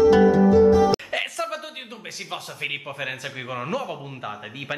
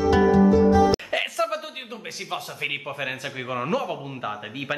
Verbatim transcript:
E salve a tutti YouTube, si fosse Filippo Ferenza qui con una nuova puntata di